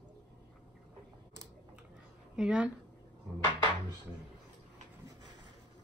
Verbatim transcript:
You're done? Hold on, let me see.